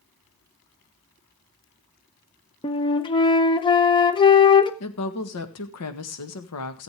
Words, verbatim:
It bubbles up through crevices of rocks